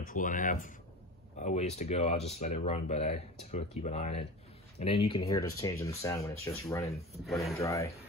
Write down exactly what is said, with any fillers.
pool and I have a ways to go, I'll just let it run, but I typically keep an eye on it. And then you can hear this change in the sound when it's just running, running dry.